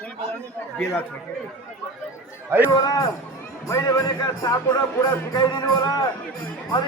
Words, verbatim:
है होला मैले भनेका सातवटा कुरा सिकाइदिनु होला।